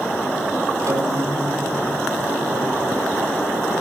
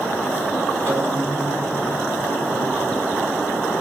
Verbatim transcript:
(no speech)